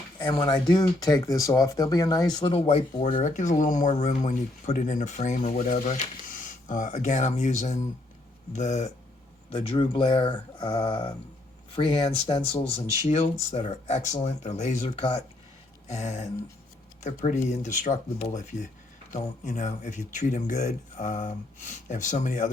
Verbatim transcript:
And when I do take this off, there'll be a nice little white border. It gives a little more room when you put it in a frame or whatever. Uh, again, I'm using the, the Drew Blair uh, freehand stencils and shields that are excellent. They're laser cut, and they're pretty indestructible if you don't, you know, if you treat them good. Um, they have so many other